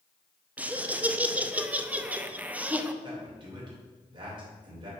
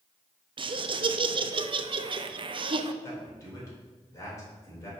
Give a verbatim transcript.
Let me do it. That invest